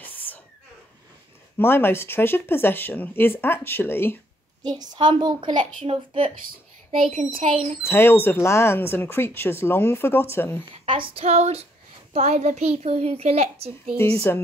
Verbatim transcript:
Yes. My most treasured possession is actually this humble collection of books. They contain tales of lands and creatures long forgotten, as told by the people who collected these. These are